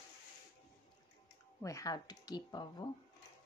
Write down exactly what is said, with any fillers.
We have to keep our